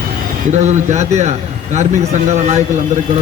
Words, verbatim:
ఈరోజు జాతీయ కార్మిక సంఘాల నాయకులందరికీ కూడా